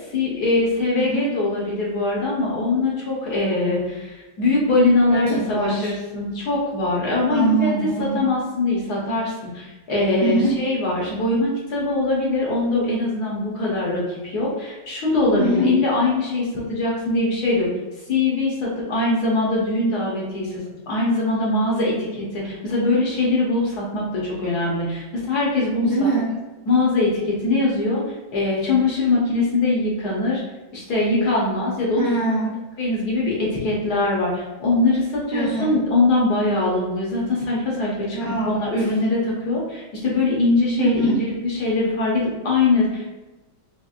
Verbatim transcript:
Si- e, S V G de olabilir bu arada ama onunla çok e, büyük balinalarla Atık var. savaşırsın. Çok var ama yine de Anladım. satamazsın değil, satarsın. Hı E, hı. Şey var, boyama kitabı olabilir. Onda en azından bu kadar rakip yok. Şu da Hı olabilir. hı. İlle aynı şeyi satacaksın diye bir şey de yok. C V satıp aynı zamanda düğün davetiyesi satıp aynı zamanda mağaza etiketi. Mesela böyle şeyleri bulup satmak da çok önemli. Mesela herkes bunu Değil mi? satmıyor. Mağaza etiketi ne yazıyor? E, çamaşır makinesinde yıkanır, işte yıkanmaz ya da otuz Ha. yıkayınız gibi bir etiketler var. Onları Hı hı. satıyorsun, ondan bayağı alınıyor. Zaten sayfa sayfa çıkıp Ya. onlar ürünlere takıyor. İşte böyle ince Hı şeyleri, hı. incelikli şeyleri fark edip aynı